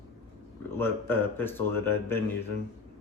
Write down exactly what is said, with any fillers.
uh, pistol that I'd been using.